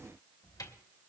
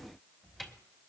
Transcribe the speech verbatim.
(no speech)